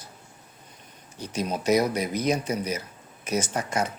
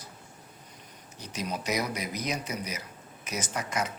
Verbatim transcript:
Y Timoteo debía entender que esta carta